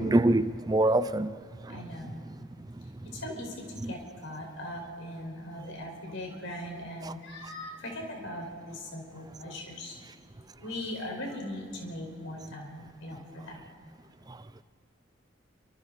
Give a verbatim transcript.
do it more often. I know. It's so easy to get caught up in uh, the everyday grind and forget about the simple pleasures. We uh, really need to make more time, you know, for that.